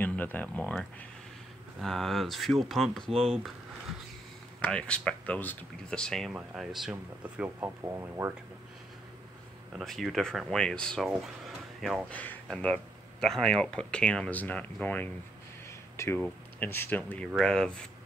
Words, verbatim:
into that more. Uh, fuel pump lobe, I expect those to be the same. I, I assume that the fuel pump will only work in a, in a few different ways. So, you know, and the the high output cam is not going to instantly rev